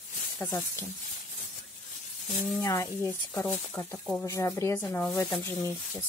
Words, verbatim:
казахским. У меня есть коробка такого же обрезанного в этом же месте